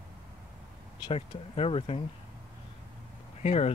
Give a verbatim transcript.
checked everything. Here